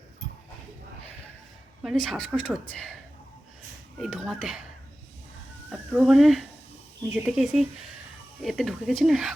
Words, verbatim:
মানে শ্বাসকষ্ট হচ্ছে এই ধোঁয়াতে। আর পুরো মানে নিজে থেকে এসেই এতে ঢুকে গেছি না,